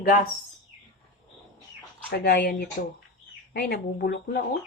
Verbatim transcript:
gas. Kagaya nito. Ay, nabubulok na, oh.